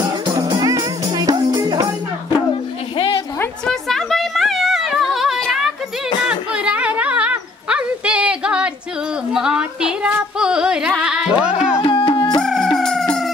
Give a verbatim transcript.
मातिर पुरा